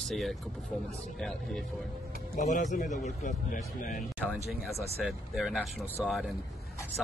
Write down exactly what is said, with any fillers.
See a good performance out here for him. What has made the World Cup less challenging? As I said, they're a national side and